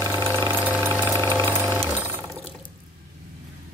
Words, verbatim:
(no speech)